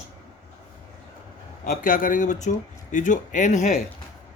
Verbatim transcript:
अब क्या करेंगे बच्चों, ये जो n है